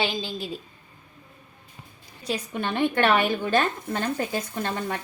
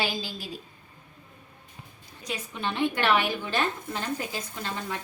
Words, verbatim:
Binding ఇది చేసుకున్నాను. ఇక్కడ ఆయిల్ కూడా మనం పెట్టేసుకున్నాం అన్నమాట.